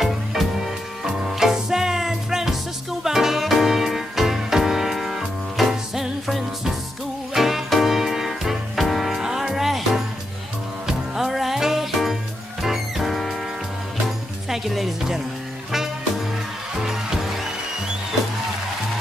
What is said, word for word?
San Francisco bound, San Francisco bound. All right, all right. Thank you, ladies and gentlemen.